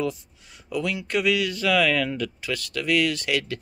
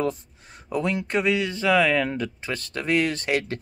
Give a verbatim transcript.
A wink of his eye and a twist of his head.